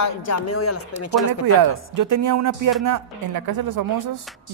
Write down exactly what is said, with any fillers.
Ya me voy a las... Me Ponle cuidado. Yo tenía una pierna en la Casa de los Famosos